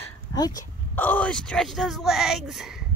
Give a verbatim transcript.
Okay. Oh, stretch those legs.